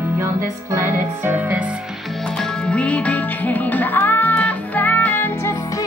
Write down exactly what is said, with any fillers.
On this planet's surface, we became our fantasy.